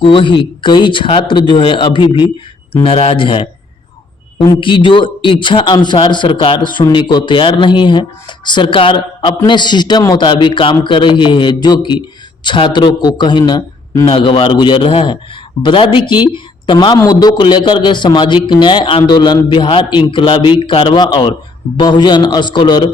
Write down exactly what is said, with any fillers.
वही कई छात्र जो है अभी भी नाराज है। उनकी जो इच्छा अनुसार सरकार सुनने को तैयार नहीं है। सरकार अपने सिस्टम मुताबिक काम कर रही है, जो कि छात्रों को कहीं न नागवार गुजर रहा है। बता दें कि तमाम मुद्दों को लेकर के सामाजिक न्याय आंदोलन, बिहार इंकलाबी कारवां और बहुजन स्कॉलर